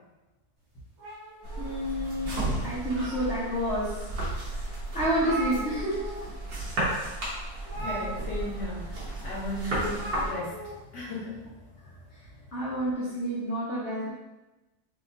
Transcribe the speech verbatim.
I think so that was. I want to sleep. Yeah, same here. I want to rest. I want to sleep, not a rest.